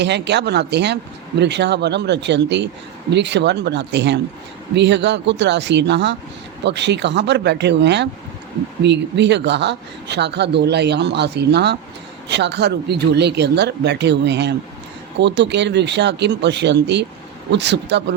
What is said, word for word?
हैं, क्या बनाते हैं? वृक्षाः वनं रचयन्ति, वृक्ष वन बनाते हैं। विहगा कुत्र आसीनः, पक्षी कहाँ पर बैठे हुए हैं? विहगा शाखा दोलायाम आसीनः, शाखा रूपी झूले के अंदर बैठे हुए हैं। कौतुकेन वृक्षाः किम पश्यन्ति, उत्सुकता